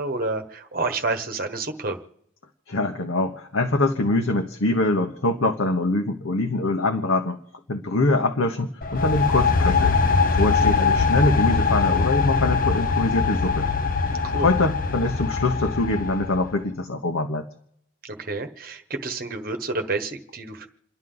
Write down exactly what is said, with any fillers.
oder oh, ich weiß, das ist eine Suppe. Ja, genau. Einfach das Gemüse mit Zwiebeln und Knoblauch dann in Oliven, Olivenöl anbraten, mit Brühe ablöschen und dann eben kurz köcheln. So entsteht eine schnelle Gemüsepfanne oder eben auch eine improvisierte Suppe. Cool. Kräuter dann erst zum Schluss dazugeben, damit dann auch wirklich das Aroma bleibt. Okay. Gibt es denn Gewürze oder Basic, die du